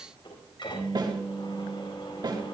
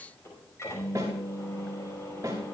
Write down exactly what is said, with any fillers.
(no speech)